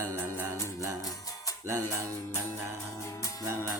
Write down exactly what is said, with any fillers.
la la la la la la la la la la.